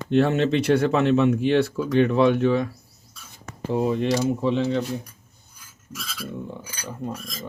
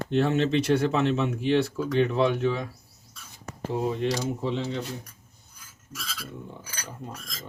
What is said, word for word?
ये हमने पीछे से पानी बंद किया इसको, गेट वाल जो है। तो ये हम खोलेंगे अभी।